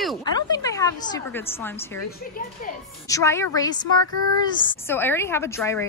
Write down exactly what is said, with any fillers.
I don't think they have super good slimes here. You should get this. Dry erase markers. So I already have a dry erase